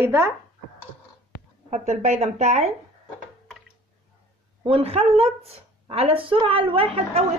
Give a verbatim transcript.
بيضة، حط البيضة متاعي ونخلط على السرعة الواحد او